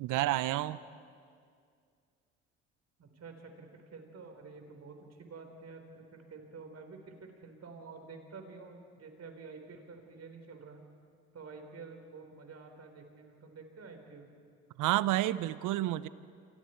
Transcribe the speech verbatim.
घर आया हूँ। अच्छा अच्छा, क्रिकेट खेलते हो? अरे ये तो बहुत अच्छी बात है यार, क्रिकेट खेलते हो। मैं भी क्रिकेट खेलता हूँ और देखता भी हूँ। जैसे अभी आईपीएल का सीजन ही चल रहा है, तो आईपीएल बहुत मजा आता है देखने में। तुम देखते हो आईपीएल? हाँ भाई, बिल्कुल। मुझे